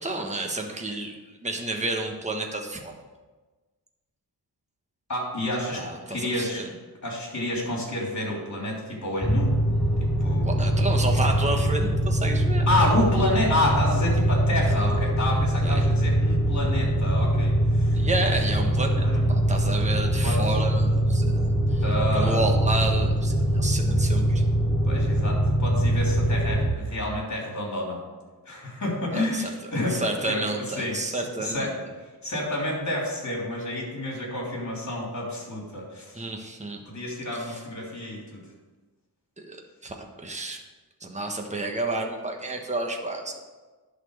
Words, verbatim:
Então, é sempre que. Imagina ver um planeta de fome. Ah, e achas que irias, achas que irias conseguir ver o planeta tipo a olho nu? Tipo... Então, só está à tua frente, consegues ver. Ah, um planeta. Ah, estás a dizer tipo a Terra, ok. Estava a pensar que ias a dizer um planeta, ok. Yeah, é um planeta. Estás a ver de fora, pelo ao lado, cena de sempre. Pois, exato. Podes ir ver se a Terra é, realmente é redonda ou não. É, certamente. Certamente. Sim, certamente. Certo. Certamente deve ser, mas aí tinhas a confirmação absoluta. Uhum. Podias tirar uma fotografia e tudo. Uh, pá, pois andava sempre a acabar, pá, quem é que foi ao espaço?